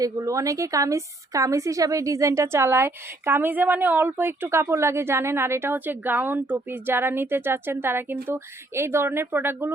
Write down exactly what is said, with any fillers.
এগুলো অনেকে কামিজ কামিজ হিসাবে ডিজাইনটা চালায়। কামিজে মানে অল্প একটু কাপড় লাগে জানেন, আর এটা হচ্ছে গাউন টু পিস। যারা নিতে চাচ্ছেন তারা কিন্তু এই ধরনের প্রোডাক্টগুলো